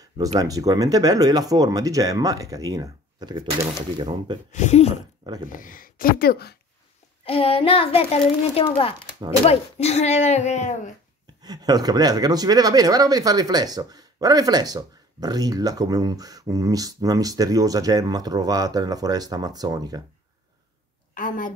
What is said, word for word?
Lo slime sicuramente è bello e la forma di gemma è carina. Aspetta che togliamo questa qui che rompe. Guarda, guarda che bello. Certo. Eh, no, aspetta, lo rimettiamo qua. No, e poi non è vero che perché non si vedeva bene. Guarda come fa il riflesso. Guarda il riflesso. Brilla come un, un, una misteriosa gemma trovata nella foresta amazzonica. Ah, ma